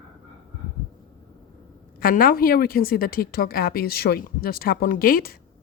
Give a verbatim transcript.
And now here we can see the TikTok app is showing. Just tap on Get